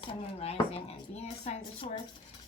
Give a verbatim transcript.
Sun, Moon, Rising, and Venus signs of Taurus.